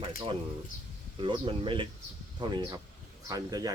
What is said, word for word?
สมัยก่อนรถมันไม่เล็กเท่านี้ครับคันจะใหญ่